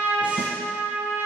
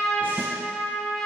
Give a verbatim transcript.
(no speech)